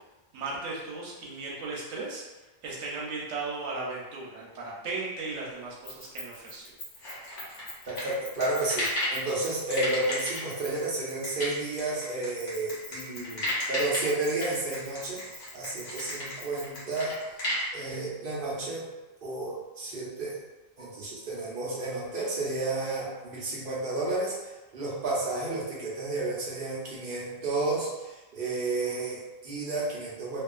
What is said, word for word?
Martes dos y miércoles tres estén ambientados a la aventura, el parapente y las demás cosas que me ofreció. Perfecto, claro que sí. Entonces, eh, lo que es cinco estrellas que serían seis días, eh, y, perdón, siete días y seis noches, a ciento cincuenta eh, la noche por siete. Entonces tenemos en hotel sería mil cincuenta dólares, los pasajes, los tiquetes de avión serían quinientos, eh, ida, quinientos vuelta.